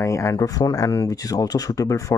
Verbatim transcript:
my Android phone, and which is also suitable for